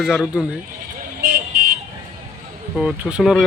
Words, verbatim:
జరుగుతుంది. సో చూస్తున్నారు